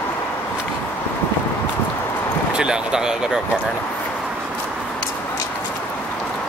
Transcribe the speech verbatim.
这两个大哥搁这玩呢。